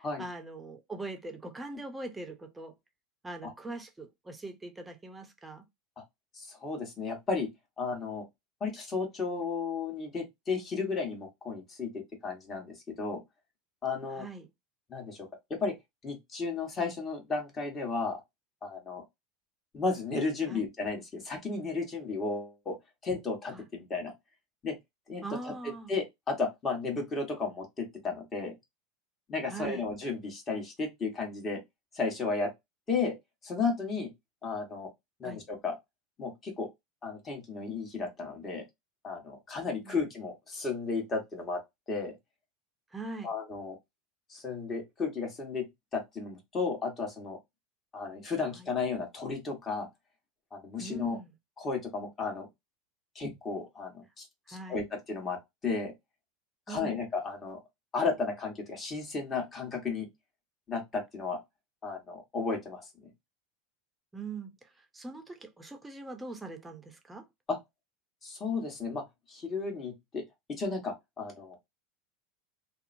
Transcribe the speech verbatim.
はい。あの、覚えてる五感で覚えていること、あの、あ。詳しく教えていただけますか？あ、そうですね。やっぱり、あの、割と早朝に出て、昼ぐらいに木工に着いてって感じなんですけど、あの、はい。なんでしょうか、やっぱり日中の最初の段階では、あの、まず寝る準備はい。じゃないですけど、先に寝る準備を、テントを立てあ。てみたいな。で、テント立てああ。て、あとは、ま、寝袋とかも持ってってたので、なんかそういうのはい。を準備したりしてっていう感じで、最初はやって、その後に、あの、なんではい。しょうか、もう結構、あの、天気のいい日だったので、あの、かなり空うん。気も澄んでいたっていうのもあってはい。あの、澄んで空気が澄んでったっていうのと、あとはその、あの、普段聞はい。かないような鳥とか、あの、虫のうん。声とかも、あの、結構、あの、き聞こえはい。たっていうのもあって、かなりなんうん。か、あの、新たな環境というか、新鮮な感覚になったっていうのは、あの、覚えてますね。うん。その時お食事はどうされたんですか？あ、そうですね、ま、昼に行って、一応なんか、あの